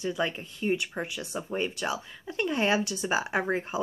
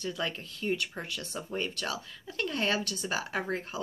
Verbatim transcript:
did like a huge purchase of Wave Gel. I think I have just about every color